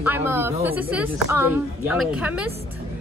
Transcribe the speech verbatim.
I'm a physicist, um, I'm a chemist.